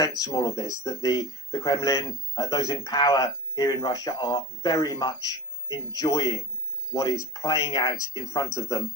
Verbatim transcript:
sense from all of this that the, the Kremlin, uh, those in power here in Russia, are very much enjoying what is playing out in front of them